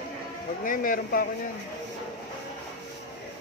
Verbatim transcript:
Huwag ngayon, meron pa ako niyan.